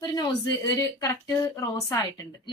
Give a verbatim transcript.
ഒരു നോസ് ഒരു correct rose ആയിട്ടുണ്ട്.